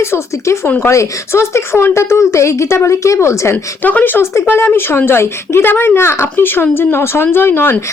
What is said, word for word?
স্বস্তিককে phone করে। স্বস্তিক ফোনটা তুলতেই গীতা বলে কে বলছেন? তখনই স্বস্তিক বলে আমি সঞ্জয়। গীতা বলে না আপনি সঞ্জয় সঞ্জয় নন,